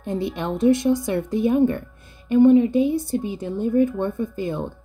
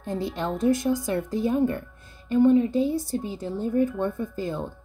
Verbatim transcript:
and the elder shall serve the younger. And when her days to be delivered were fulfilled,